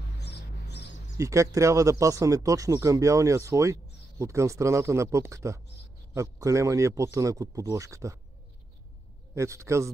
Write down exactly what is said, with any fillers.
и как трябва да пасваме точно към бялния слой от към страната на пъпката, ако калема ни е по-тънък от подложката. Ето така.